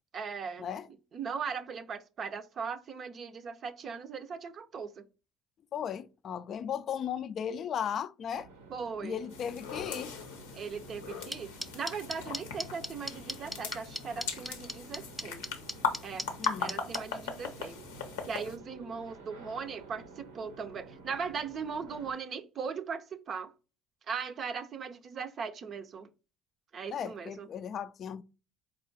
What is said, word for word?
É, né? não era para ele participar, era só acima de dezessete anos, ele só tinha quatorze. Foi. Alguém botou o nome dele lá, né? Foi. E ele teve que ir. Ele teve que ir. Na verdade, eu nem sei se é acima de dezessete, acho que era acima de dezesseis. É, hum. era acima de dezesseis. Que aí os irmãos do Rony participou também. Na verdade, os irmãos do Rony nem pôde participar. Ah, então era acima de dezessete mesmo. É isso é, mesmo. Ele já tinha